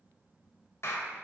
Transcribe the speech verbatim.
(no speech)